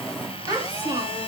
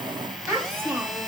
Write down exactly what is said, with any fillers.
Aferin.